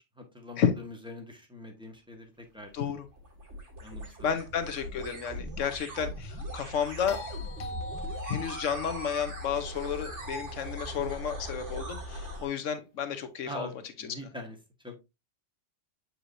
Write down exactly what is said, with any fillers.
Hatırlamadığım, üzerine düşünmediğim şeyleri tekrar Doğru. Ben ben teşekkür ederim. Yani, gerçekten kafamda henüz canlanmayan bazı soruları benim kendime sormama sebep oldun. O yüzden ben de çok keyif A! aldım açıkçası. Bir tanesi çok